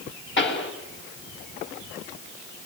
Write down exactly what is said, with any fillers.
(no speech)